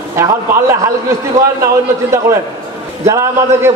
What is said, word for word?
এখন পারলে হাল গৃহস্থী করেন না অন্য চিন্তা করেন। যারা আমাদেরকে